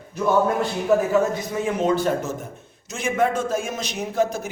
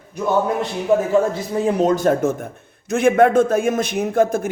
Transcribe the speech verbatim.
जो आपने मशीन का देखा था जिसमें ये मोल्ड सेट होता है, जो ये बेड होता है ये मशीन का तकरीबन